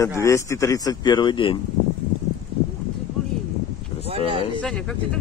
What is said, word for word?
двести тридцать первый день. Саня, как ты